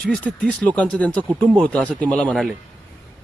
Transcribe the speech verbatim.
पंचवीस ते तीस लोकांचं त्यांचं कुटुंब होतं असं ते मला म्हणाले.